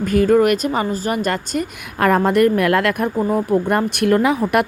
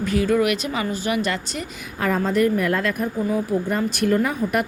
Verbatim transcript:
ভিড়ও রয়েছে, মানুষজন যাচ্ছে। আর আমাদের মেলা দেখার কোনো প্রোগ্রাম ছিল না, হঠাৎ